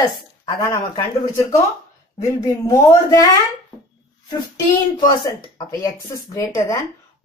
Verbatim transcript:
அதான் நம்ம கண்டுபிடிச்சிருக்கோம். will be more than fifteen percent. அப்ப x is greater than